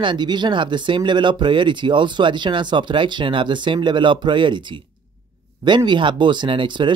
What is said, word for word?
and division have the same level of priority. Also addition and subtraction have the same level of priority. When we have both in an expression,